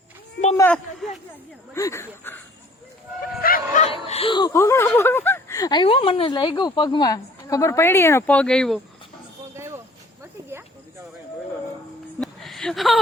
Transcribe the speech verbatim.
मम्मा આવ્યો મને લઈ ગયો પગમાં ખબર પડી એનો પગ આવ્યો પગ આવ્યો બસી ગયા